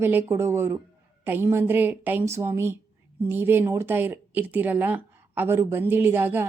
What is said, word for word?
ಬೆಲೆ ಕೊಡೋವರು. ಟೈಮ್ ಅಂದರೆ ಟೈಮ್ ಸ್ವಾಮಿ, ನೀವೇ ನೋಡ್ತಾ ಇರ್ ಇರ್ತೀರಲ್ಲ ಅವರು ಬಂದಿಳಿದಾಗ